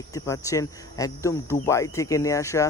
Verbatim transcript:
দেখতে পাচ্ছেন একদম দুবাই থেকে নিয়ে আসা